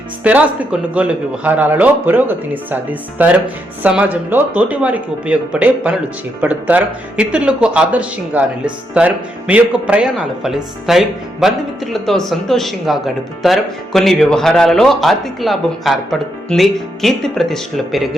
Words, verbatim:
స్థిరాస్తి కొనుగోలు వ్యవహారాలలో పురోగతిని సాధిస్తారు. సమాజంలో తోటివారికి ఉపయోగపడే పనులు చేపడతారు. ఇతరులకు ఆదర్శంగా నిలుస్తారు. మీ యొక్క ప్రయాణాలు ఫలిస్తాయి. బంధుమిత్రులతో సంతోషంగా గడుపుతారు. కొన్ని వ్యవహారాలలో ఆర్థిక లాభం ఏర్పడుతుంది. కీర్తి ప్రతిష్టలు పెరుగు